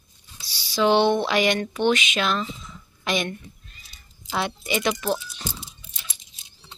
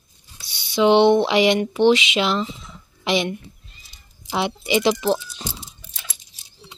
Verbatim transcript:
So, ayan po siya. Ayan. At ito po.